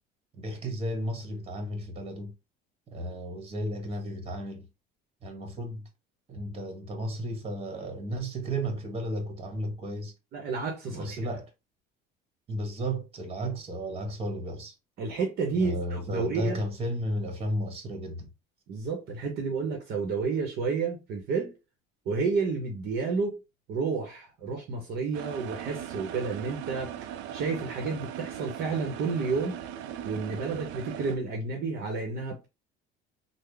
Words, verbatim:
بيحكي ازاي المصري بيتعامل في بلده، آه، وازاي الاجنبي بيتعامل. يعني المفروض انت انت مصري فالناس تكرمك في بلدك وتعاملك كويس. لا، العكس بس صحيح. لا، بالظبط العكس، اه العكس هو اللي بيحصل. الحته دي آه، فده كان سوداويه. فيلم من الافلام المؤثرة جدا. بالظبط الحته دي بقول لك سوداويه شويه في الفيلم، وهي اللي مدياله روح روح مصريه وحس وكده، ان انت شايف الحاجات دي بتحصل فعلا كل يوم، وان بلدك بتكرم الاجنبي على انها